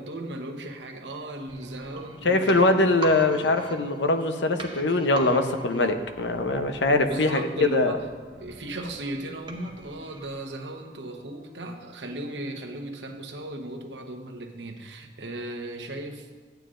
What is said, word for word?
دول مالهمش حاجة. اه الذهب. شايف الواد اللي مش عارف الغراب ذو الثلاثة عيون، يلا مسكوا الملك. ما- ما- مش عارف في حاجة بالظبط اللي كده. هو في شخصيتين اهمت، اه ده زهوت واخوه بتاع، خليهم خليهم يتخانقوا سوا ويموتوا بعض هما الاتنين. آه شايف